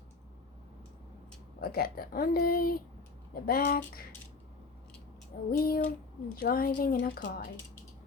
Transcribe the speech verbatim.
Look at the under, the back, the wheel, and driving in a car.